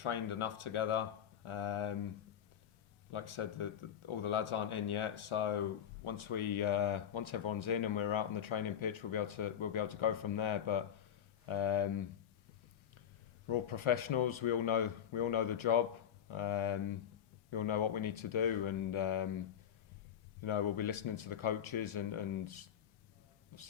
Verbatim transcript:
trained enough together. Um, like I said, the, the, all the lads aren't in yet, so once we uh, once everyone's in and we're out on the training pitch, we'll be able to we'll be able to go from there. But um, we're all professionals. We all know we all know the job. Um, we all know what we need to do, and um, you know, we'll be listening to the coaches and and.